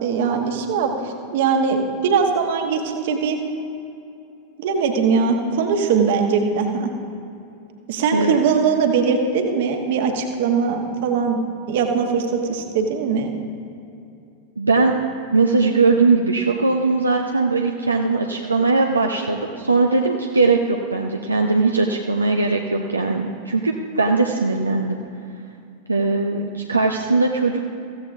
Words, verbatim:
E, yani şey yap, yani biraz zaman geçince bir bilemedim ya. Konuşun bence bir daha. Sen kırgınlığını belirttin mi? Bir açıklama falan yapma fırsatı istedin mi? Ben mesajı gördüğüm gibi şok oldum zaten. Böyle kendimi açıklamaya başladım. Sonra dedim ki gerek yok bence. Kendimi hiç açıklamaya gerek yok yani. Çünkü ben de sinirlendim. Ee, karşısında çocuk